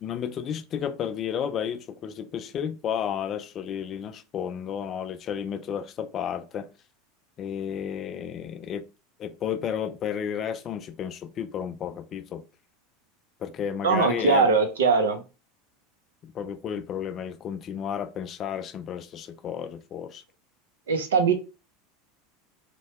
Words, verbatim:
Una metodistica per dire, vabbè, io ho questi pensieri qua, adesso li, li nascondo, no? Li, cioè, li metto da questa parte e, e- e poi però per il resto non ci penso più per un po', capito? Perché No, no, è magari è chiaro, è chiaro. proprio quello il problema, il continuare a pensare sempre alle stesse cose, forse. E stabi-